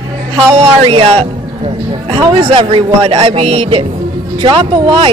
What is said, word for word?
How are ya? How is everyone? I mean, drop a line.